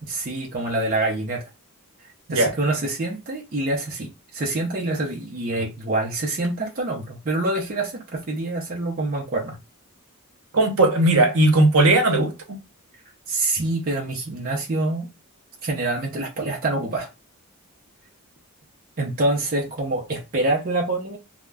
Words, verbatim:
Sí, como la de la gallineta. Entonces que Ya. uno se siente y le hace así. Se sienta y le hace así. Y eh, igual se sienta harto el hombro. Pero lo dejé de hacer, prefería hacerlo con mancuerna. Con po- Mira, ¿y con polea no te gusta? Sí, pero en mi gimnasio generalmente las poleas están ocupadas. Entonces, como esperar la polea.